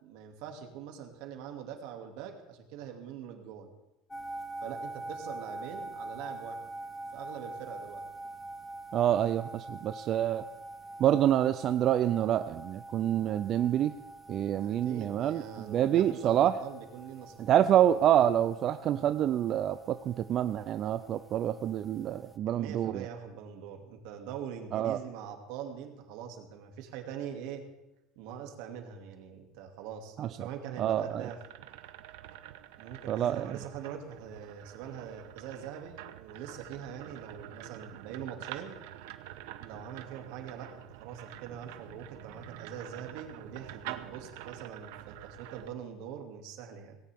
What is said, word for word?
ما ينفعش يكون مثلا تخلي معاه المدافع والباك عشان كده هيبقى منه للجون. فلا انت بتخسر لاعبين على لاعب واحد في اغلب الفرق دلوقتي. اه ايوه حصل، بس آه، برضه انا لسه عندي رايي انه لا، يعني يكون ديمبلي، يمين يامال، مبابي، صلاح. الابطال بيكون ليه نصيب. انت عارف لو اه لو صلاح كان خد الابطال كنت اتمنى يعني هو ياخد الابطال وياخد ال- البالون دور مية في المية يعني. ياخد بالون دور. انت دوري اه انجليزي مع ابطال دي انت خلاص، انت ما فيش حاجه تانية ايه ناقص تعملها يعني، انت خلاص. حصل. وكمان كان هيبقى اه ايوه. الهداف، ممكن فلا حذاء يعني. لسه لحد دلوقتي حسبها لها الحذاء الذهبي، ولسه فيها يعني لو مثلا باقي له ماتشين لو عمل فيهم حاجه، لا انت خلاص انت كده الف مبروك، انت معاك الحذاء الذهبي، ودي هتديك بوست مثلا في تصويت البالون دور مش سهل يعني.